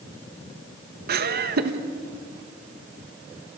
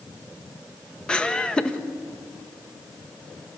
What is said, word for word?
(no speech)